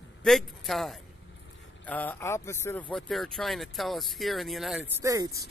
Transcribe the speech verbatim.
big time. Uh, opposite of what they're trying to tell us here in the United States,